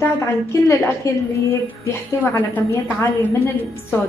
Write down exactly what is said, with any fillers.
ابتعد عن كل الأكل اللي بيحتوي على كميات عالية من الصودا.